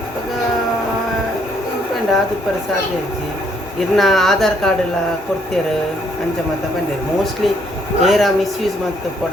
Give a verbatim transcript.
ಪಂಡ ತುಪ್ಪರ ಸಾಧ್ಯ ಇರ್ನ ಆಧಾರ್ ಕಾರ್ಡ್ ಎಲ್ಲ ಕೊಡ್ತೇರು ಅಂಚ ಮಾತ ಬಂದೇರು ಮೋಸ್ಟ್ಲಿ ಏರ ಮಿಸ್ಯೂಸ್ ಮತ್ತು